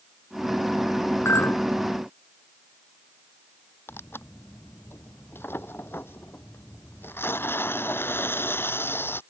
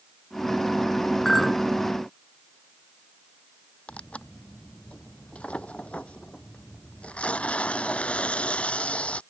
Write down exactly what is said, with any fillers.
(no speech)